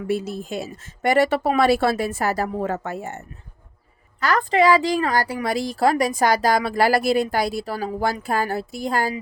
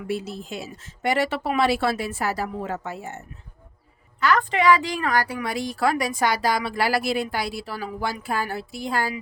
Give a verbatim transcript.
bilihin. Pero ito pong Marie Condensada, mura pa yan. After adding ng ating Marie Condensada, maglalagay rin tayo dito ng one can or three hand